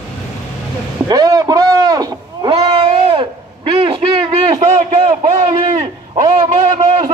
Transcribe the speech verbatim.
Hembras, lá é, bis que vista que fale, oh,